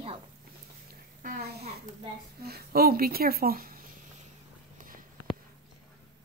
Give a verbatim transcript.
help. I have the best one. Oh, be careful.